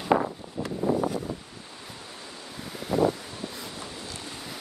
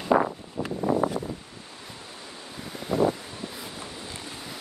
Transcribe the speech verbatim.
(no speech)